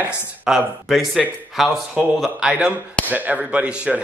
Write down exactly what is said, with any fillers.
Next, a basic household item that everybody should have.